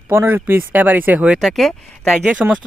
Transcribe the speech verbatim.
পনেরো পিস এভারেজে হয়ে থাকে। তাই যে সমস্ত